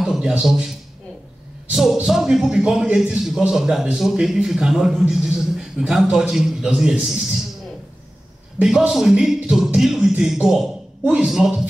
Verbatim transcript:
of the assumption. So some people become atheists because of that. They say, okay, if you cannot do this, this, we can't touch him, he doesn't exist. Because we need to deal with a God who is not